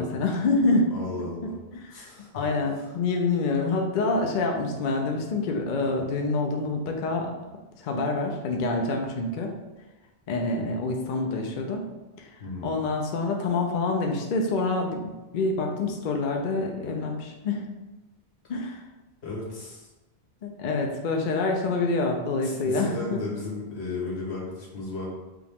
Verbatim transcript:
mesela. Allah Allah. Aynen. Niye bilmiyorum. Hatta şey yapmıştım yani demiştim ki e, düğünün olduğunda mutlaka haber ver. Hani geleceğim çünkü. E, o İstanbul'da yaşıyordu. Hmm. Ondan sonra tamam falan demişti. Sonra bir baktım storylerde evlenmiş. Evet. Evet, böyle şeyler yaşanabiliyor dolayısıyla. Sizden de bizim e, öyle bir arkadaşımız var.